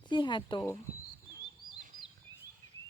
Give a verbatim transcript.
สี่ห้าตัว